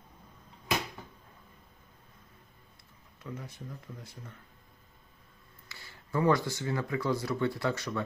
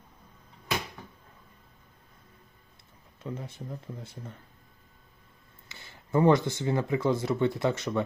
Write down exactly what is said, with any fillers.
Туди-сюди, туди-сюди. Ви можете собі, наприклад, зробити так, щоб